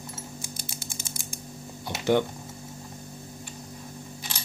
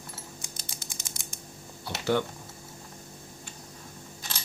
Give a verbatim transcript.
Popped up.